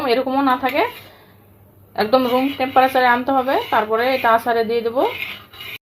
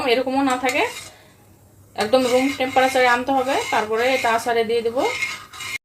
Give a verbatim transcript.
এরকমও না থাকে, একদম রুম টেম্পারেচারে আনতে হবে। তারপরে এটা আচারে দিয়ে দেবো।